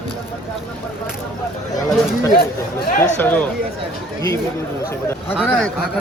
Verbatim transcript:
special